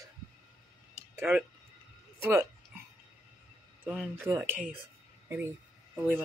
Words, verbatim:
Grab it. Foot. Go in, go to that cave. Maybe I'll leave it.